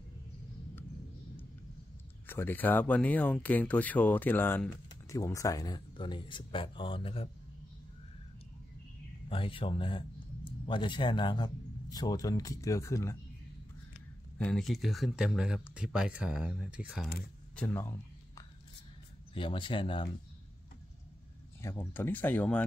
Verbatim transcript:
สวัสดีครับวันนี้เอากางเกงตัวโชว์ที่ร้านที่ผมใส่นะตัวนี้สิบแปดออนนะครับมาให้ชมนะฮะว่าจะแช่น้ำครับโชว์จนขี้เกลือขึ้นแล้วนี่ขี้เกลือขึ้นเต็มเลยครับที่ปลายขาที่ขาจนน้องเดี๋ยวมาแช่น้ำครับผมตอนนี้ใส่อยู่มา